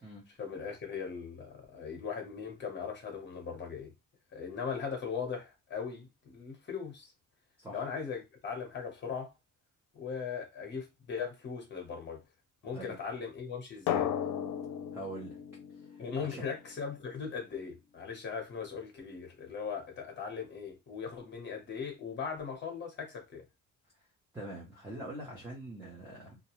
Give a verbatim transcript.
مم. فمن الاخر هي ال- الواحد يمكن ما يعرفش هدفه من البرمجه ايه، انما الهدف الواضح قوي الفلوس. لو انا صح. عايز اتعلم حاجه بسرعه واجيب بيها فلوس من البرمجه، ممكن ايوه اتعلم ايه وامشي ازاي، هقول لك. وممكن اكسب في حدود قد ايه. معلش انا عارف ان هو سؤال كبير، اللي هو أت- اتعلم ايه وياخد مني قد ايه، وبعد ما اخلص هكسب كام. تمام، خليني اقول لك عشان